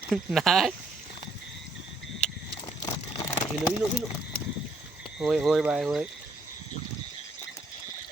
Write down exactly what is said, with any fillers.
Này. Ilo ilo ilo. Hôi hôi bài hôi.